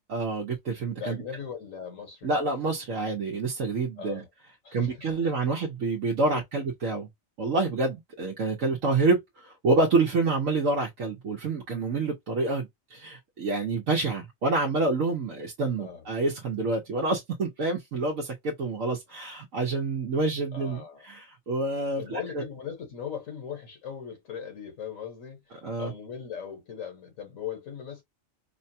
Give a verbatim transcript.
آه، جِبت الفيلم ده ده كان ك أجنبي والّا مصري؟ لأ، لأ مصري عادي لسه جديد، آه. كان بيتكلم عن واحد بي بيدوّر على الكلب بتاعه، والله بجد كان الكلب بتاعه هرب، وهو بقى طول الفيلم عمّال يدوّر على الكلب، والفيلم كان مُمِل بطريقة يعني بشعة، وأنا عمّال أقول لهم استنوا آه. هيسخن دلوقتي، وأنا أصلًا فاهم اللي هو باسكتهم وخلاص عشان نمشّي الدنيا، آه. وفي طب باقول لك إيه، الآخر بمناسبة إن هو فيلم وِحِش أوي بالطريقة دي، فاهم قصدي؟ أو آه. مُمِل أو كده، م طب هو الفيلم مثلًا